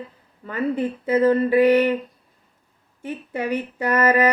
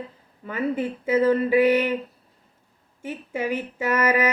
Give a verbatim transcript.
மந்தித்ததொன்றே தித்தவித்தார